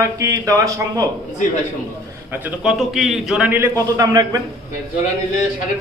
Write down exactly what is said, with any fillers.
কি দেওয়া সম্ভব? জি ভাই সম্ভব। আচ্ছা, তো কত কি জোড়া নিলে কত দাম রাখবেন? জোড়া নিলে সাড়ে